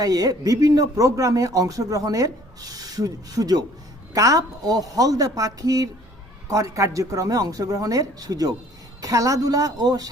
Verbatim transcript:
বিভিন্ন প্রোগ্রামে অংশগ্রহণের সুযোগ, কাপ ও হলদে পাখির কার্যক্রমে অংশগ্রহণের সুযোগ, খেলাধুলা ও